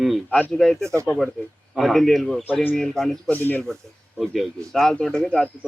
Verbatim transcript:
ఆర్చుగా అయితే తక్కువ పడతాయి. పద్దెనిమిది ఏళ్ళు పదిహేను ఏళ్ళు కాడ నుంచి పద్దెనిమిది ఏళ్ళు పడతాయి. Okay okay. దాని తోటకి